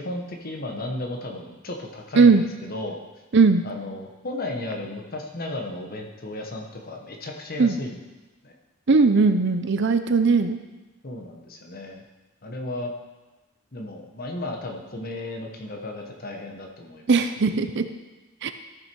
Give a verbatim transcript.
基本的にまあ何でも多分ちょっと高いんでうん、すけど、うん、あの、都内にある昔ながらのお弁当屋さんとかめちゃくちゃうん、安いんですね。うん、うん、うん。意外とね。そうなんですよね。あれは、でも、まあ今は多分米の金額上がって大変だと思いますし、